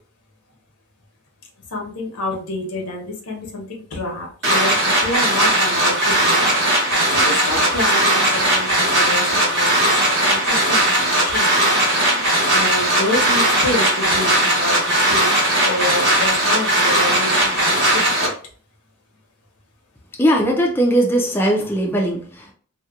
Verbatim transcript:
something outdated, and this can be something trapped. So that they are not unlikely to. So stop planning around numbers and ambition and just take action. And growth needs space to breathe without the space for response or evolution becomes difficult. Yeah, another thing is this self labeling.